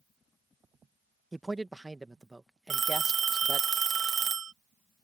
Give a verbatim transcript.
He pointed behind him at the boat and gasped that